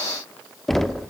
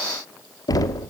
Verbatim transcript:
(no speech)